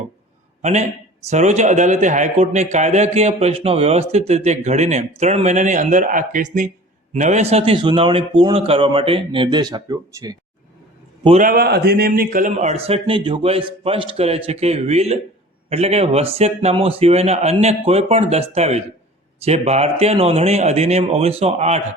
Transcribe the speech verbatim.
અને સર્વોચ્ચ અદાલતે હાઈકોર્ટને કાયદાકીય પ્રશ્નો વ્યવસ્થિત રીતે ઘડીને ત્રણ મહિનાની અંદર આ કેસની નવેસરથી સુનાવણી પૂર્ણ કરવા માટે નિર્દેશ આપ્યો છે. પુરાવા અધિનિયમની કલમ અડસઠની જોગવાઈ સ્પષ્ટ કરે છે કે વિલ એટલે કે વસિયતનામું સિવાયના અન્ય કોઈ પણ દસ્તાવેજ જે ભારતીય નોંધણી અધિનિયમ ઓગણીસો આઠ